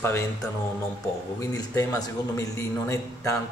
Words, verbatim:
spaventano non poco, quindi il tema secondo me lì non è tanto